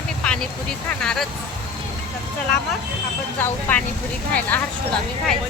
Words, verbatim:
मी पाणीपुरी खाणारच. तर चला मग आपण जाऊ पाणीपुरी खायला. हर्षूला मी खायचं.